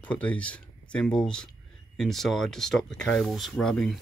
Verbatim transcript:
put these thimbles inside to stop the cables rubbing